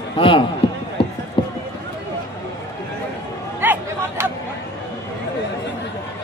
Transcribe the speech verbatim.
हाँ